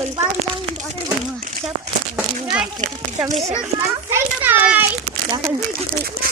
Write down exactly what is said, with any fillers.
Sa misa.